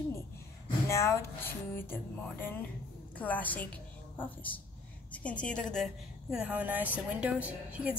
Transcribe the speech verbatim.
Now to the modern classic office. As you can see, look at the look at how nice the windows. You can